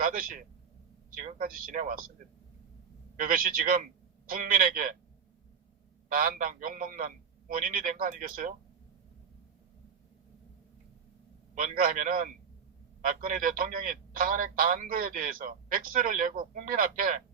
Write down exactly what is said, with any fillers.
가듯이 지금까지 지내왔습니다. 그것이 지금 국민에게 나한당 욕먹는 원인이 된 거 아니겠어요? 뭔가 하면은 박근혜 대통령이 탄핵 당한 거에 대해서 백서를 내고 국민 앞에